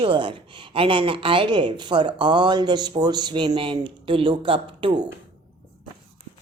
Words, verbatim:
and an idol for all the sportswomen to look up to.